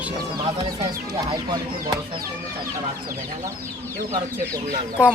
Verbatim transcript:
মাঝারি সাইজ থেকে হাই কোয়ালিটির বড় সাইজ পর্যন্ত চারটা বাচ্চা দেখালাম। কেউ কারোর চেয়ে কম না।